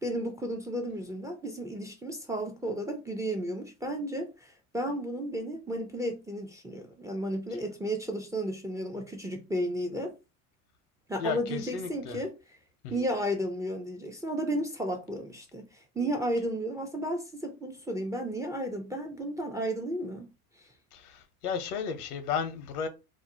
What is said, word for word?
benim bu kuruntularım yüzünden bizim ilişkimiz sağlıklı olarak yürüyemiyormuş. Bence ben bunun beni manipüle ettiğini düşünüyorum. Yani manipüle etmeye çalıştığını düşünüyorum o küçücük beyniyle. Ha, Ya ama diyeceksin kesinlikle. ki Hı hı. niye ayrılmıyorsun diyeceksin. O da benim salaklığım işte. Niye ayrılmıyorum? Aslında ben size bunu sorayım. Ben niye ayrıl? Ben bundan ayrılayım mı? Ya şöyle bir şey, ben buraya